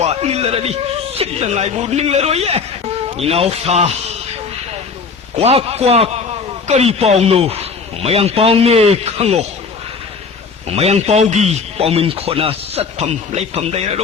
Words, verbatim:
哇，你来了你，现在来不宁了罗耶，你闹啥？呱呱，个你包奴，没yang包你看我，没yang包gi，包min kona sat pam，来 pam 来了。